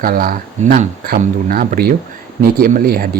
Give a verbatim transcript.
kala nang kham duna brio niki emale hadi